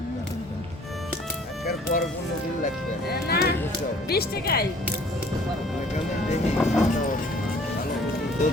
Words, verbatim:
একের পর পনেরো দিন লাগবে বিশ টাকায়